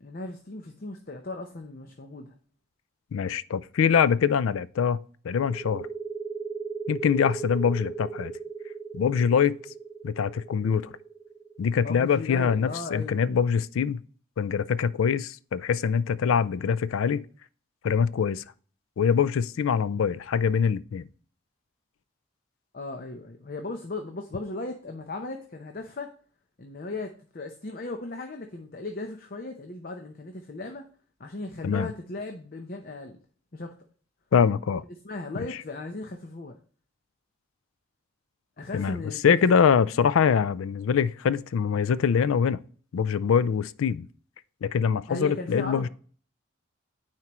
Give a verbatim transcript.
لا، في ستيم، في ستيم تعتبر اصلا مش موجوده. ماشي. طب في لعبة كده أنا لعبتها تقريبا شهر، يمكن دي أحسن لعبة ببجي لعبتها في حياتي. ببجي لايت بتاعة الكمبيوتر. دي كانت لعبة ببجي فيها لايت، نفس اه إمكانيات ايوه. ببجي ستيم، كان جرافيكها كويس، فبحيث إن أنت تلعب بجرافيك عالي، فريمات كويسة. وهي ببجي ستيم على موبايل، حاجة بين الاتنين. اه ايوه ايوه، هي بص بص ببجي لايت اما اتعملت كان هدفها ان هي تبقى ستيم ايوه كل حاجه، لكن تقليل جرافيك شويه، تقليل بعض الامكانيات اللي في اللعبه عشان يخلوها تمام. تتلعب بامكانيات اقل، مش اكتر. فاهمك أه. اسمها لايت ماشي. عايزين يخففوها، اخف تمام، من بس هي الببجي ستيم. كده بصراحة هي بالنسبة لي خدت المميزات اللي هنا وهنا، ببجي موبايل وستيم. لكن لما هل هي كان اتحصلت فيها لقيت ببجي. عرب؟